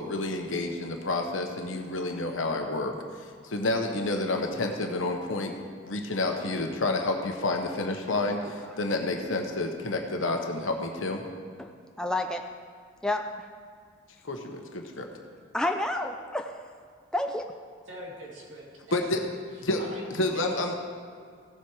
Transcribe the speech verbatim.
really engaged in the process, and you really know how I work. So now that you know that I'm attentive and on point, reaching out to you to try to help you find the finish line, then that makes sense to connect the dots and help me too. I like it. Yep. Of course you do. It's good script. I know. Thank you. Very good script. But the, so, so I'm, I'm